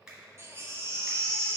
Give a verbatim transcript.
(no speech)